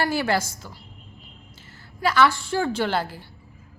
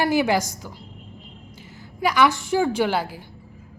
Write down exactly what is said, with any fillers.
নিয়ে ব্যস্ত, মানে আশ্চর্য লাগে।